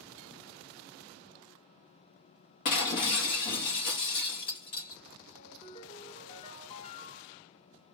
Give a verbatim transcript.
(no speech)